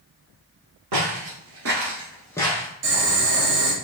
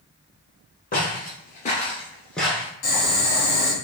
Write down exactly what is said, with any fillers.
(no speech)